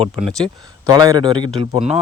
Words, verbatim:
Boat பண்ணுச்சு. தொள்ளாயிரம் அடி வரைக்கும் ட்ரில் பண்ணோம்.